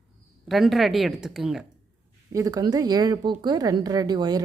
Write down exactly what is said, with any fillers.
ரெண்டரை அடி எடுத்துக்குங்க. இதுக்கு வந்து ஏழு பூக்கு ரெண்டரை அடி ஒயர்